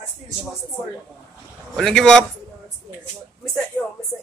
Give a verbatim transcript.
Still show store. Walang give up. Mister, yo, Mister